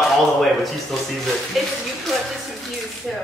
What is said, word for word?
all the way, but she still sees it. It's eucalyptus infused too.